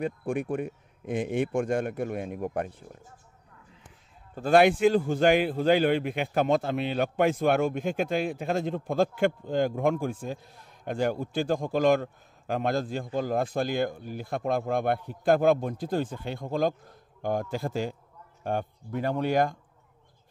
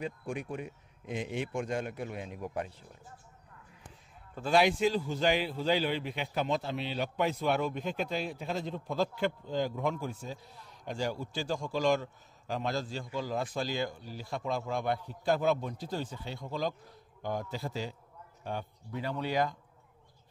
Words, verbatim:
কৰি কৰি এই পৰ্যায়লৈকে লৈ আনিব পাৰিছোঁ আৰু তো দাদা আহিছিল হুজাই হুজাই লৈ বিশেষ কামত আমি লগ পাইছোঁ আৰু বিশেষকৈ তেখেতে যিটো পদক্ষেপ গ্ৰহণ কৰিছে যে উত্তেজিতসকলৰ মাজত যিসকল ল'ৰা ছোৱালীয়ে লিখা পঢ়াৰ পৰা বা শিক্ষাৰ পৰা বঞ্চিত হৈছে সেইসকলক তেখেতে বিনামূলীয়া